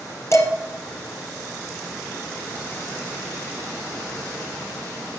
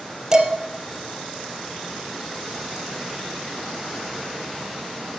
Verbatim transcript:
(no speech)